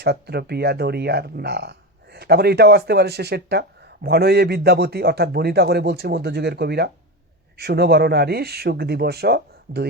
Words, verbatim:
ছত্রপিয়া দরিয়ার না। তারপরে এটাও আসতে পারে শেষেরটা, ভনয়ে বিদ্যাবতী, অর্থাৎ বনিতা করে বলছে মধ্যযুগের কবিরা, শুনো বড় নারী সুখ দিবস দুই